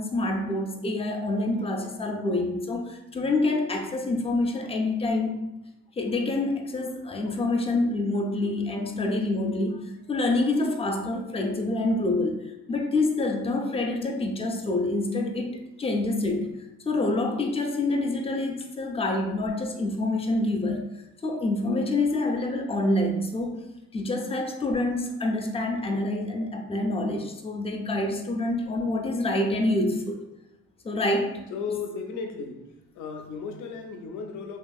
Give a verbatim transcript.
smart boards, A I, online classes are growing. So student can access information anytime. He- They can access uh, information remotely and study remotely. So learning is a faster, flexible, and global. But this does not reduce the teacher's role. Instead, it changes it. So role of teachers in the digital is a guide, not just information giver. So information is available online. So teachers help students understand, analyze, and apply knowledge. So they guide students on what is right and useful. So right. So definitely, uh, emotional and human role of